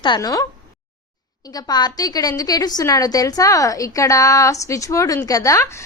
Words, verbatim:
తాను ఇంకా పార్తు ఇక్కడ ఎందుకు ఏడుస్తున్నాడో తెలుసా? ఇక్కడ స్విచ్ బోర్డ్ ఉంది కదా,